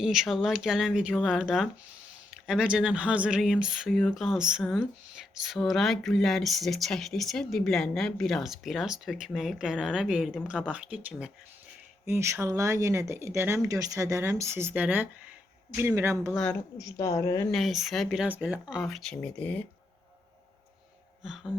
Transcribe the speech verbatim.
inşallah gələn videolarda əvvəlcədən hazırlayım, suyu qalsın. Sonra gülləri sizə çəkdikcə diblərinə biraz biraz tökməyi qərara verdim qabaqki kimi. İnşallah yenə də edərəm, göstərərəm sizlərə. Bilmirəm bunların ucları nəysə biraz belə ağ kimidir. Baxın.